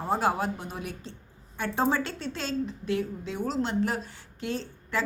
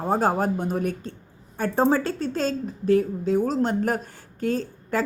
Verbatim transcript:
गावागावात बनवले की ॲटोमॅटिक तिथे एक दे देऊळमधलं की त्या